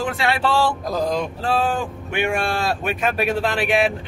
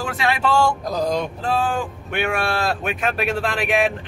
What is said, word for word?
Want to say hi, Paul? Hello. Hello. We're uh, we're camping in the van again.